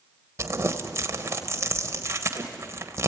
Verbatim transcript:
(no speech)